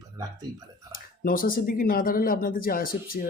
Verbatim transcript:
রাখতেই পারে তারা। নওশাদ সিদ্দিকী না দাঁড়ালে আপনাদের যে আইএসএফ